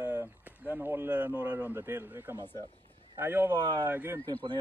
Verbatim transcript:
Den håller några runder till, det kan man säga. Jag var grymt imponerad.